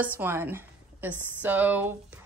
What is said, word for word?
This one is so